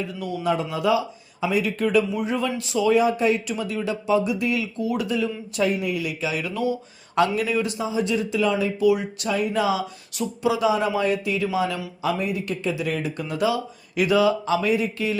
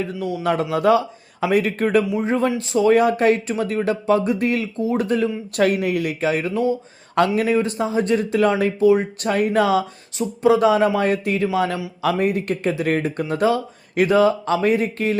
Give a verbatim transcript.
ായിരുന്നു നടന്നത്. അമേരിക്കയുടെ മുഴുവൻ സോയ കയറ്റുമതിയുടെ പകുതിയിൽ കൂടുതലും ചൈനയിലേക്കായിരുന്നു. അങ്ങനെ ഒരു സാഹചര്യത്തിലാണ് ഇപ്പോൾ ചൈന സുപ്രധാനമായ തീരുമാനം അമേരിക്കക്കെതിരെ എടുക്കുന്നത്. ഇത് അമേരിക്കയിലെ